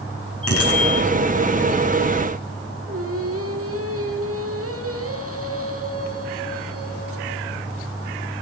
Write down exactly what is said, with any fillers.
(no speech)